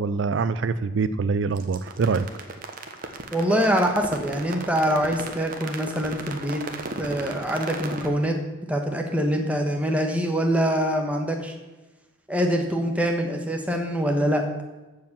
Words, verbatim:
ولا اعمل حاجه في البيت ولا ايه الاخبار؟ ايه رايك؟ والله على حسب، يعني انت لو عايز تاكل مثلا في البيت، آه، عندك المكونات بتاعت الأكلة اللي انت هتعملها دي ولا ما عندكش؟ قادر تقوم تعمل أساسا ولا لأ؟